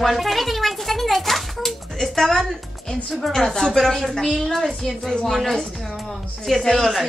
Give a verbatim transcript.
¿Forever veintiuno sí estás viendo esto? Estaban en super oferta. En super oferta. mil novecientos dólares. siete dólares.